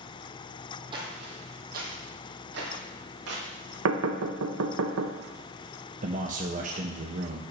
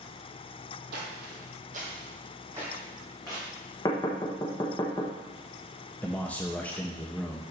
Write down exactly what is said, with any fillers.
The monster rushed into the room.